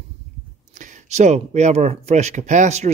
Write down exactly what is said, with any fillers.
So we have our fresh capacitors